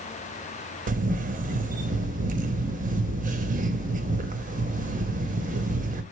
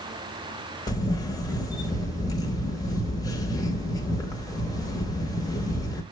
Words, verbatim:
(no speech)